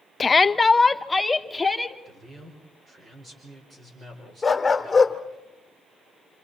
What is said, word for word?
Ten dollars? Are you kidding? The meal transmutes his metals.